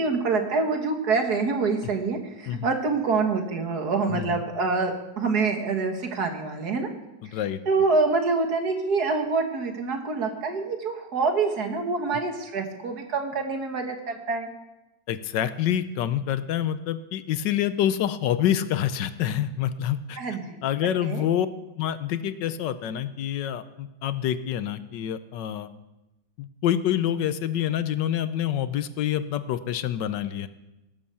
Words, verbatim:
उनको लगता है वो जो कर रहे हैं वही सही है हुँ, हुँ। और तुम कौन होते हो अ, मतलब हुँ, अ, हमें अ, सिखाने वाले, है ना? राइट। तो अ, मतलब होता है ना कि अ, व्हाट डू यू थिंक आपको लगता है कि जो हॉबीज़ है ना वो हमारे स्ट्रेस को भी कम करने में मदद करता है? एग्ज़ैक्टली कम करता है मतलब कि इसीलिए तो उसको हॉबीज़ कहा जाता है मतलब हाँ जी, अगर ओके। वो म देखिए कैसा होता है ना कि अ, आप देखिए ना कि अ, कोई-कोई लोग ऐसे भी है ना जिन्होंने अपने हॉबीज़ को ही अपना प्रोफ़ेशन बना लिया।